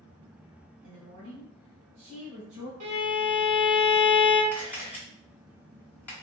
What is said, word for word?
In the morning, she with joy